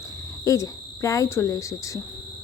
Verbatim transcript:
এই যে প্রায় চলে এসেছি।